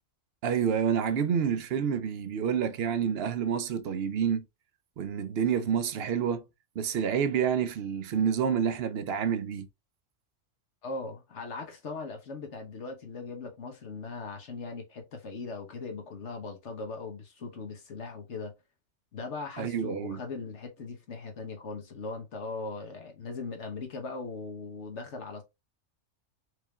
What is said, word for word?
ايوه ايوه، انا عاجبني ان الفيلم بي بيقول لك يعني ان اهل مصر طيبين، وان الدنيا في مصر حلوة، بس العيب يعني في ال... في النظام اللي احنا بنتعامل بيه. اه، على عكس طبعا الافلام بتاعت دلوقتي اللي جايب لك مصر انها عشان يعني في حته فقيره او كده يبقى كلها بلطجه بقى وبالصوت وبالسلاح وكده. ده بقى ايوه حاسه ايوه. خد الحته دي في ناحيه تانية خالص، اللي هو انت اه نازل من امريكا بقى ودخل على